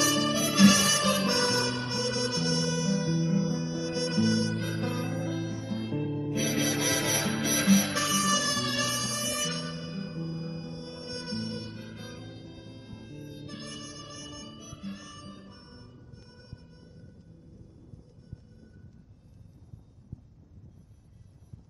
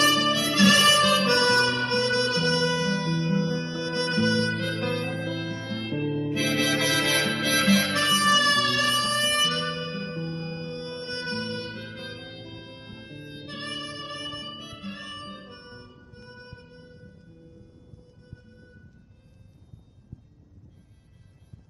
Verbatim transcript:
(no speech)